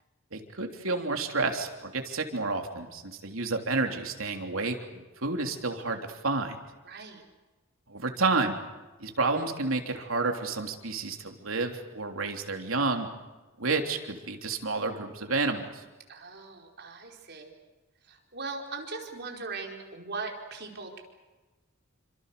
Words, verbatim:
They could feel more stress or get sick more often since they use up energy staying awake when food is still hard to find. Right. Over time, these problems can make it harder for some species to live or raise their young, which could lead to smaller groups of animals. Oh, I see. Well, I'm just wondering what people